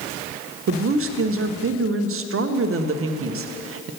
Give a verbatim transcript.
The Blueskins are bigger and stronger than the Pinkies, and